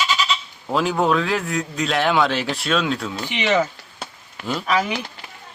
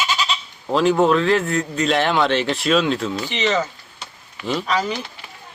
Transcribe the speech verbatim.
অনি বকরি দিলাই আমারে শিওর নি তুমি আমি